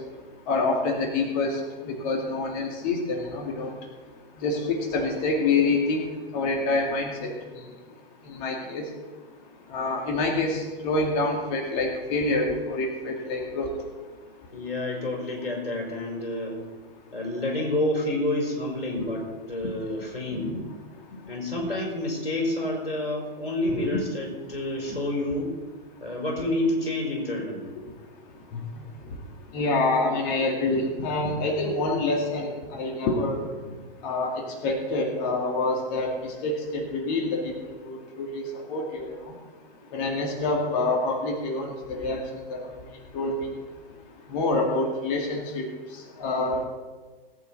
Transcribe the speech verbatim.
are often the deepest because no one else sees them. You know, we don't just fix the mistake; we rethink our entire mindset. In, in my case, uh, in my case, slowing down felt like failure before it felt like growth. Yeah, I totally get that. And uh, uh, letting go of ego is humbling but uh, freeing. And sometimes mistakes are the only mirrors that uh, show you uh, what you need to change internally. Yeah, I mean, I agree. And I think one lesson I never uh, expected uh, was that mistakes can reveal the people who truly support you. You know, when I messed up uh, publicly once, the reactions around me told me more about relationships uh,